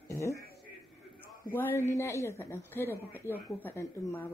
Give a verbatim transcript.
Gwara ni na iya kaɗan, kai da baka iya ko kaɗan ɗin ma ba.